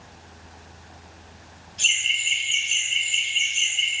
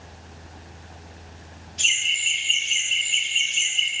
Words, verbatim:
(no speech)